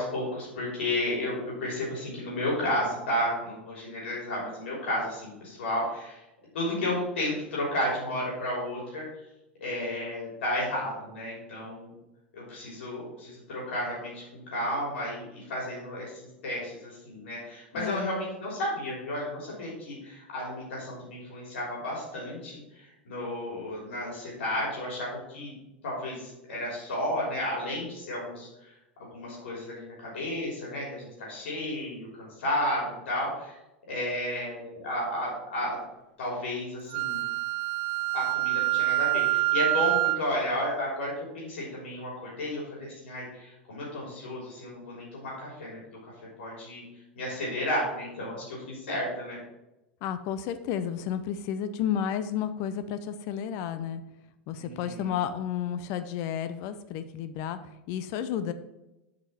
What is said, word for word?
poucos, porque eu eu percebo, assim, que no meu caso, tá, não vou generalizar, mas no meu caso, assim, pessoal, tudo que eu tento trocar de uma hora para outra, eh, dá errado, né, então eu preciso preciso trocar realmente com calma e e fazendo esses testes, assim, né. Mas eu É. realmente não sabia, viu, olha, eu não sabia que a alimentação também influenciava bastante no na ansiedade, eu achava que talvez era só, né, além de ser alguns algumas coisas ali na cabeça, né, que a gente tá cheio, cansado e tal, eh, a a a talvez, assim, a comida não tinha nada a ver. E é bom porque olha, a agora que eu pensei também, eu acordei, eu falei assim: "Ai, como eu tô ansioso, assim, eu não vou nem tomar café, né, porque o café pode me acelerar, né, então acho que eu fiz certo, né". Ah, com certeza, você não precisa de mais uma coisa para te acelerar, né. Você pode Uhum. tomar um chá de ervas para equilibrar e isso ajuda.